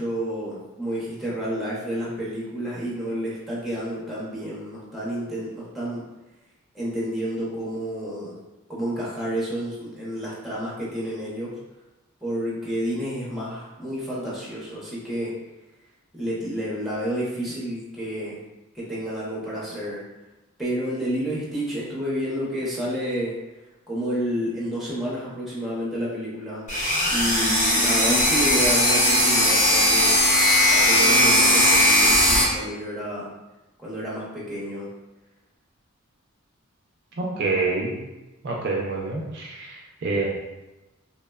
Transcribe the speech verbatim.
Pero, como dijiste, Rand Life en las películas y no le está quedando tan bien, no están, inten- no están entendiendo cómo, cómo encajar eso en, su- en las tramas que tienen ellos, porque Disney es más muy fantasioso, así que le, le- la veo difícil que, que tengan algo para hacer. Pero el de Lilo y Stitch estuve viendo que sale como el, en dos semanas aproximadamente la película, y la verdad es que le voy a dar una oportunidad, ya que hace buenos momentos con Lilo y Stitch cuando yo era, cuando era más pequeño. Ok, ok, muy bien.